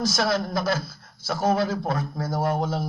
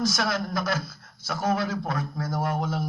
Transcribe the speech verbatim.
Sa, naka, sa C O A report, may nawawalang